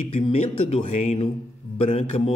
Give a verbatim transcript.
e pimenta do reino branca